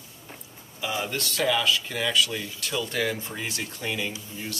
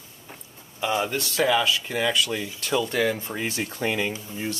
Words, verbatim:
Uh, this sash can actually tilt in for easy cleaning. Use